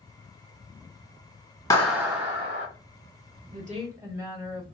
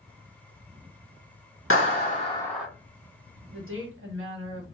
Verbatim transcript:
The date and manner of